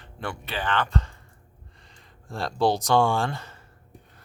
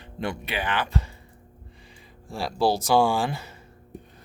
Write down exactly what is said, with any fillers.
no gap. And that bolts on.